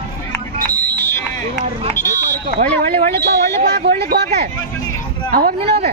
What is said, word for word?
ಒಳ್ಳೆ ಒಳ್ಳೆ ಒಳ್ಳೆ ಒಳ್ಳೆ ಹೋಗ ಒಳ್ಳೆ ಹೋಗ ಅವಾಗ ನೀನು ಹೋಗ